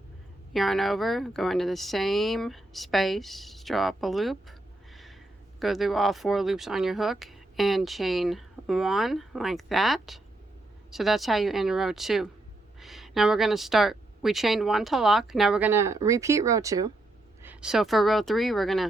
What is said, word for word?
yarn over, go into the same space, draw up a loop, go through all four loops on your hook, and chain one like that. So that's how you end row two. Now we're going to start, we chained one to lock, now we're going to repeat row two. So for row three, we're going to